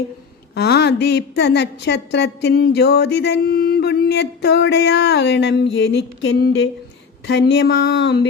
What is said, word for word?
ആ ദീപ്ത നക്ഷത്രത്തിൻ ജ്യോതിതൻ പുണ്യത്തോടെയാകണം എനിക്കെൻ്റെ ധന്യമാം